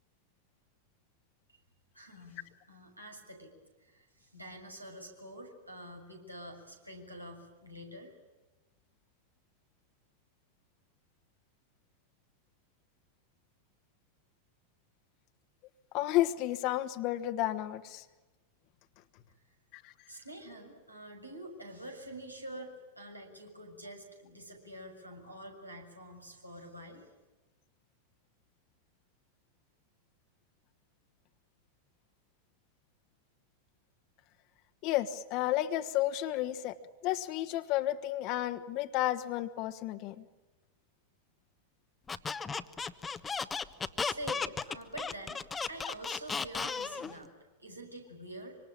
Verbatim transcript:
Uh, aesthetics. Dinosaur score uh, with a sprinkle of glitter. Honestly, sounds better than ours. Snehal, uh, do you ever finish your uh, like you could just disappear from all platforms for a while? Yes, uh, like a social reset. Just switch off everything and breathe as one person again. Same, uh, but then I also hear missing out. Isn't it weird?